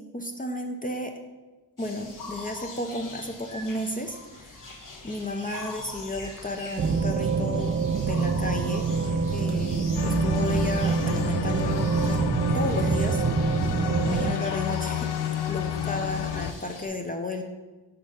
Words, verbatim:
Justamente, bueno, desde hace poco, hace pocos meses, mi mamá decidió adoptar a un perrito de la calle. Eh, estuvo ella alimentándolo todos los días, mañana, tarde y noche, lo buscaba al parque de la abuela.